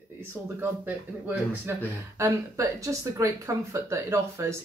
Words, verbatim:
it's all the God bit and it works, mm, you know. Yeah. Um, but just the great comfort that it offers.